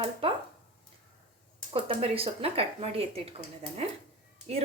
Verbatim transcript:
ಸ್ವಲ್ಪ ಕೊತ್ತಂಬರಿ ಸೊಪ್ಪನ್ನ ಕಟ್ ಮಾಡಿ ಎತ್ತಿಟ್ಕೊಂಡಿದ್ದಾನೆ.